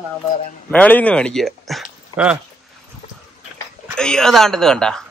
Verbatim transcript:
മേളിന്ന് മേടിക്കുക. അതാണ്ടത് കണ്ട